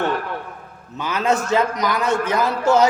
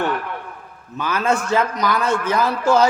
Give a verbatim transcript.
मानस जप मानस ध्यान तो है